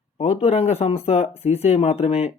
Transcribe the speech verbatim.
ప్రభుత్వ రంగ సంస్థ సీసీఐ మాత్రమే